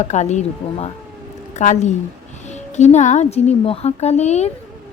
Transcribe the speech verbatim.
কালীর উপমা। কালী কিনা যিনি মহাকালের